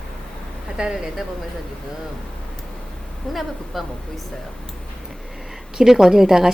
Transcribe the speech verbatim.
바다를 내다보면서 지금 콩나물 국밥 먹고 있어요. 길을 거닐다가